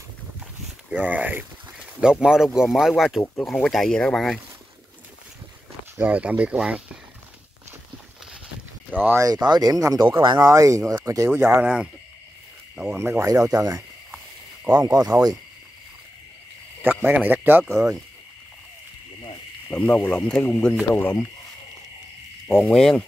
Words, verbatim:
Rồi đốt mới đốt gồm mới quá chuột nó không có chạy gì đó các bạn ơi. Rồi tạm biệt các bạn. Rồi tới điểm thăm chuột các bạn ơi. Còn chiều giờ nè. Đâu mấy cái bẫy đâu trơn rồi. Có không có thôi. Chắc mấy cái này chắc chết rồi. Lụm đâu lụm thấy gung kinh gì đâu lụm. Còn nguyên.